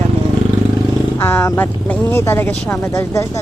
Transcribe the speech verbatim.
kami. Uh, maingay talaga siya, madaldal talaga.